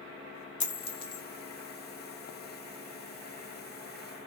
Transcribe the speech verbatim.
(no speech)